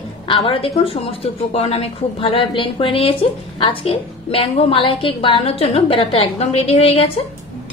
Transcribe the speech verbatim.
আবারও দেখুন সমস্ত উপকরণ আমি খুব ভালোভাবে ব্লেন্ড করে নিয়েছি। আজকে ম্যাঙ্গো মালাই কেক বানানোর জন্য ব্যাটারটা একদম রেডি হয়ে গেছে।